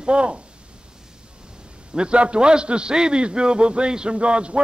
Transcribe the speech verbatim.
fall. And it's up to us to see these beautiful things from God's Word.